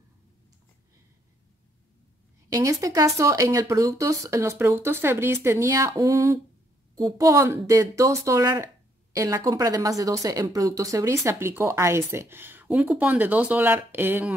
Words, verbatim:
En este caso, en, el productos, en los productos Febreze tenía un cupón de dos dólares en la compra de más de doce en productos Febreze. Se aplicó a ese. Un cupón de dos dólares en